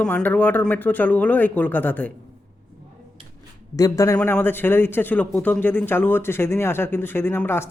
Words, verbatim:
Under water metro চালু হলো এই কলকাতাতে। দেবদানের মানে আমাদের ছেলের ইচ্ছা ছিল প্রথম যেদিন চালু হচ্ছে সেদিনই আসার, কিন্তু সেদিন আমরা আসতে